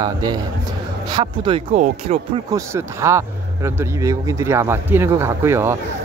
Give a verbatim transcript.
아, 네. 하프도 있고 오 킬로미터 풀코스 다 여러분들 이 외국인들이 아마 뛰는 것 같고요.